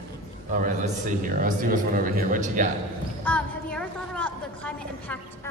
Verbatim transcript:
All right, let's see here. Let's do this one over here. What you got? Um, have you ever thought about the climate impact